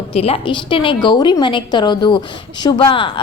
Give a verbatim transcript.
ಗೊತ್ತಿಲ್ಲ. ಇಷ್ಟೇ ಗೌರಿ ಮನೆಗೆ ತರೋದು ಶುಭ